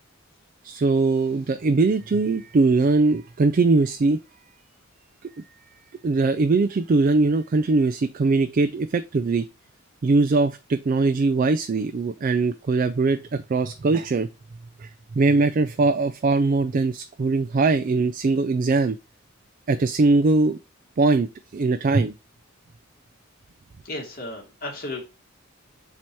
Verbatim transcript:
So the ability to learn continuously, the ability to learn, you know, continuously, communicate effectively, use of technology wisely, and collaborate across culture may matter far, far more than scoring high in single exam at a single point in a time. Yes, uh, absolutely.